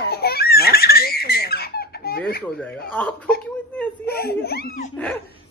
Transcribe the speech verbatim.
Waste हो जाएगा। आपको क्यों इतनी हंसी आ रही है?